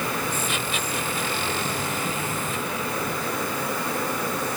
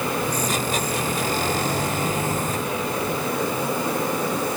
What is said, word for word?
(no speech)